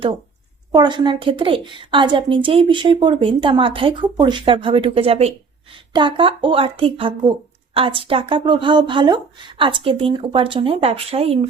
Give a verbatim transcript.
তো পড়াশোনার ক্ষেত্রে আজ আপনি যেই বিষয় পড়বেন তা মাথায় খুব পরিষ্কারভাবে ঢুকে যাবে। টাকা ও আর্থিক ভাগ্য, আজ টাকা প্রবাহ ভালো। আজকের দিন উপার্জনের ব্যবসায়